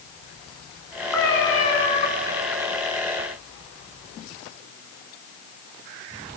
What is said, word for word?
(no speech)